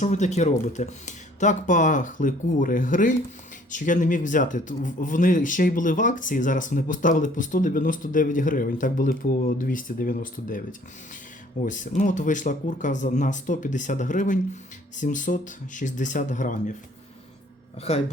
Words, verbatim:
Що ви таке робите? Так пахли кури, гриль, що я не міг взяти. Вони ще й були в акції, зараз вони поставили по сто дев'яносто дев'ять гривень, так були по двісті дев'яносто дев'ять. Ось, ну от вийшла курка на сто п'ятдесят гривень, сімсот шістдесят грамів. Хай